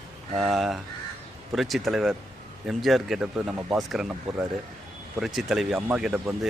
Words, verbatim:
புரட்சி தலைவர் எம்ஜிஆர் கெட்டப்பு நம்ம பாஸ்கரன் போடுறாரு. புரட்சி தலைவி அம்மா கெட்டப் வந்து